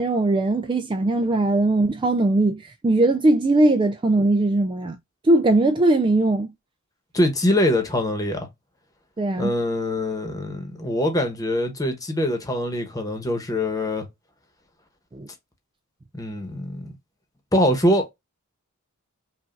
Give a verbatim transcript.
那种人可以想象出来的那种超能力，你觉得最鸡肋的超能力是什么呀？就感觉特别没用。最鸡肋的超能力啊。对呀，嗯，我感觉最鸡肋的超能力可能就是，嗯，不好说。